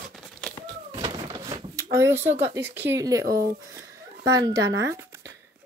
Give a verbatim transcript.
I also got this cute little bandana.